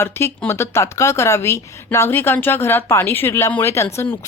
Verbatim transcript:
आर्थिक मदत तात्काळ करावी। नागरिकांच्या घरात पाणी शिरल्यामुळे त्यांचं नुकसान